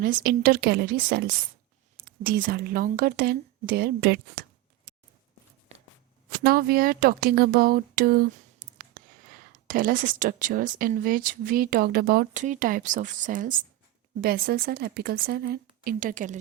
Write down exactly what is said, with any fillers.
is intercalary cells. These are longer than their breadth. Now we are talking about uh, thallus structures, in which we talked about three types of cells: basal cell, apical cell and intercalary.